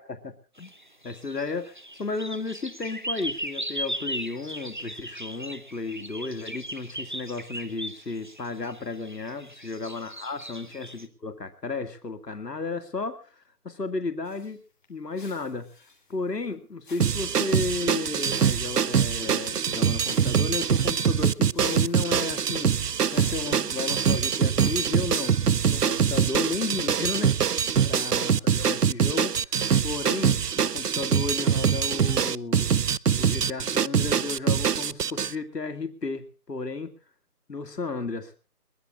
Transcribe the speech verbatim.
Essa daí são mais ou menos esse tempo aí. Você ia pegar o Play um, Playstation um, Play dois, ali que não tinha esse negócio, né, de você pagar pra ganhar. Você jogava na raça, não tinha essa de colocar creche, colocar nada, era só a sua habilidade e mais nada. Porém, não sei se você joga, é, joga no computador, né? O seu computador aqui, porém, não é assim. Você vai lançar o G T A seis, eu não. O computador bem dinheiro, né? Pra, pra jogar esse jogo. Porém, o computador ele roda o, o G T A San Andreas, eu jogo como se fosse o G T A R P, porém no San Andreas.